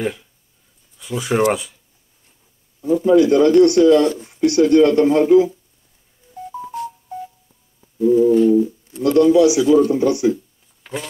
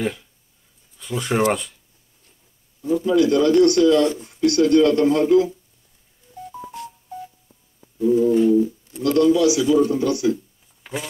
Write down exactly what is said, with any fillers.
Слушаю вас. Ну, смотрите, родился я в пятьдесят девятом году на Донбассе, город Антрацит.